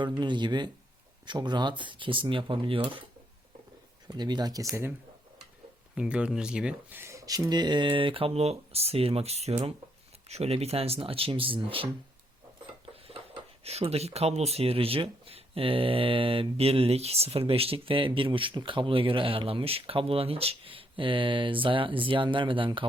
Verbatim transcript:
Gördüğünüz gibi çok rahat kesim yapabiliyor. Şöyle bir daha keselim. Gördüğünüz gibi. Şimdi e, kablo sıyırmak istiyorum. Şöyle bir tanesini açayım sizin için. Şuradaki kablo sıyırıcı e, birlik, sıfır virgül beşlik ve bir buçukluk kabloya göre ayarlanmış. Kablodan hiç e, ziyan vermeden kablo